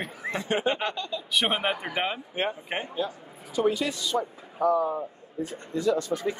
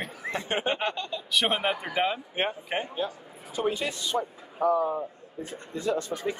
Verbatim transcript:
Showing that they're done? Yeah. Okay. Yeah. So when you say swipe, uh, is, is it a specific